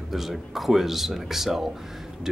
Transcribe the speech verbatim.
There's a quiz in Excel